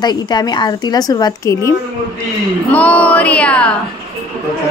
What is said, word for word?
आता इथे आम्ही आरतीला सुरुवात केली. मोरया.